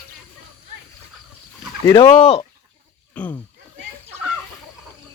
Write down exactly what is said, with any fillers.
ตีโด